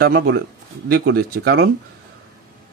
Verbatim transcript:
আমরা বলে দিয়ে করে দিচ্ছি, কারণ